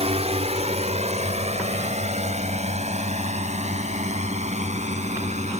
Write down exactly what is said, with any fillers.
(no speech)